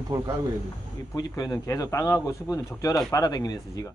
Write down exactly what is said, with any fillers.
볼을 깔고 해야 돼. 이 부지표는 계속 땅하고 수분을 적절하게 빨아당기면서 지금